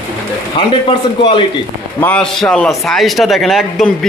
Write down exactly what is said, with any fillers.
Hundred percent quality. মাশাআল্লাহ, সাইজটা দেখেন একদম